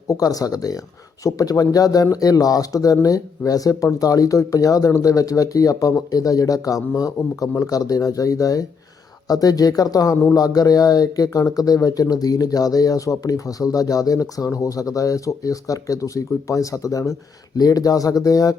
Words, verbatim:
ਉਹ ਕਰ ਸਕਦੇ ਹਾਂ। ਸੋ ਪਚਵੰਜਾ ਦਿਨ ਇਹ ਲਾਸਟ ਦਿਨ ਨੇ। ਵੈਸੇ ਪੰਤਾਲੀ ਤੋਂ ਪੰਜਾਹ ਦਿਨ ਦੇ ਵਿੱਚ ਵਿੱਚ ਹੀ ਆਪਾਂ ਇਹਦਾ ਜਿਹੜਾ ਕੰਮ ਆ ਉਹ ਮੁਕੰਮਲ ਕਰ ਦੇਣਾ ਚਾਹੀਦਾ ਹੈ। ਅਤੇ ਜੇਕਰ ਤੁਹਾਨੂੰ ਲੱਗ ਰਿਹਾ ਹੈ ਕਿ ਕਣਕ ਦੇ ਵਿੱਚ ਨਦੀਨ ਜ਼ਿਆਦਾ ਆ, ਸੋ ਆਪਣੀ ਫਸਲ ਦਾ ਜ਼ਿਆਦਾ ਨੁਕਸਾਨ ਹੋ ਸਕਦਾ ਹੈ, ਸੋ ਇਸ ਕਰਕੇ ਤੁਸੀਂ ਕੋਈ ਪੰਜ ਸੱਤ ਦਿਨ ਲੇਟ ਜਾ ਸਕਦੇ ਆ।